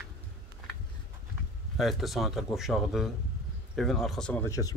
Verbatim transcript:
Həyətdə sanitar qovşağıdır. Evin arxasına da keçmiş.